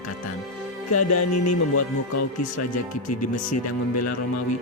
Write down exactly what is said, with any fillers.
Keadaan ini membuat Mukaukis, Raja Kipti di Mesir yang membela Romawi,